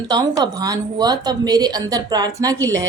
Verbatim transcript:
चिंताओं का भान हुआ, तब मेरे अंदर प्रार्थना की लहर